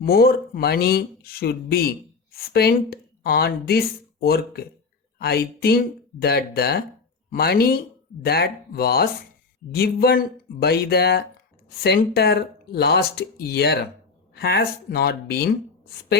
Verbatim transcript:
more money should be spent on this work. I think that the money that was given by the center last year has not been spent